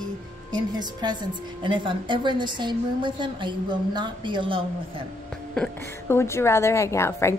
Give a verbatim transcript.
in his presence. And if I'm ever in the same room with him, I will not be alone with him. Who would you rather hang out, Frank